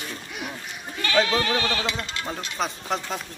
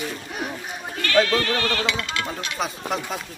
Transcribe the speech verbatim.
Ay, boleh boleh boleh boleh. Mantap, pas pas pas.